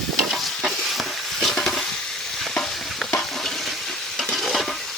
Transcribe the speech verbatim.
(no speech)